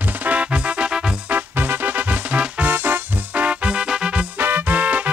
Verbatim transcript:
(no speech)